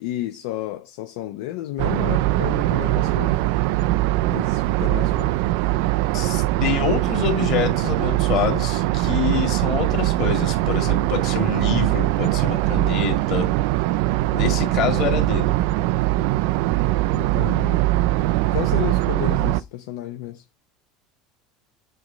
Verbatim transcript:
E só, só são dedos mesmo? Tem outros objetos amaldiçoados que são outras coisas. Por exemplo, pode ser um livro, pode ser uma caneta. Nesse caso era dedo. Quais seriam os poderes desse personagem mesmo?